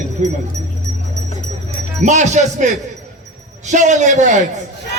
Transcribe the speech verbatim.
Marsha Smith, show our labor rights.